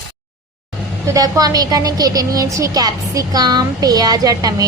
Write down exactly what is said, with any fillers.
তো দেখো আমি এখানে কেটে নিয়েছি ক্যাপসিকাম, পেঁয়াজ আর টমেটো।